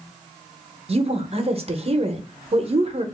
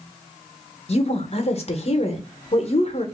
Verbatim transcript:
You want others to hear it. What you heard